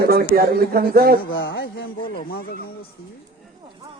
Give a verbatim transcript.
Bang tiar likang jat.